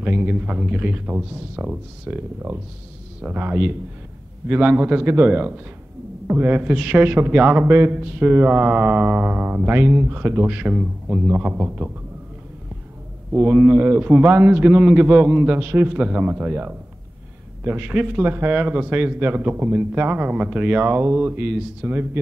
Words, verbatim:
bringen vor ein Gericht als, als, als Reihe. Wie lange hat es gedauert? F S sechs hat gearbeitet äh, neun Chedoshim und noch ein paar Tage. Und äh, von wann ist genommen geworden das schriftliche Material? Der schriftliche, das heißt der Dokumentarmaterial, ist zunächst